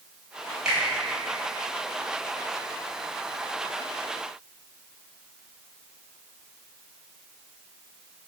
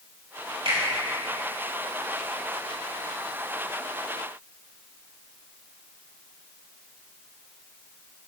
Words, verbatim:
(no speech)